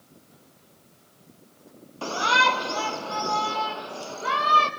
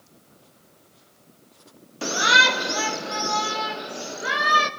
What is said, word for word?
(no speech)